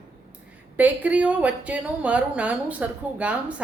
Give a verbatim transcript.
ટેકરીઓ વચ્ચેનું મારું નાનું સરખું ગામ